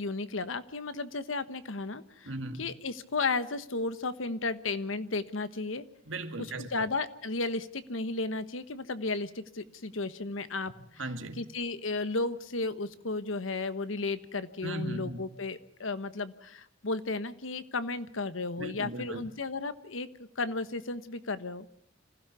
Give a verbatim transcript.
Unique लगा कि मतलब जैसे आपने कहा ना हुँ, कि हुँ। इसको as a source of entertainment देखना चाहिए। बिल्कुल, कह उसको सकते हैं। ज़्यादा रियलिस्टिक नहीं लेना चाहिए कि मतलब रियलिस्टिक सिचुएशन में आप हाँ जी। किसी अ, लोग से उसको जो है वो रिलेट करके हुँ, उन हुँ, लोगों हुँ। पे अ, मतलब बोलते हैं ना कि कमेंट कर रहे हो या बिल्कुल, फिर बिल्कुल। उनसे अगर आप एक कन्वर्सेशंस भी कर रहे हो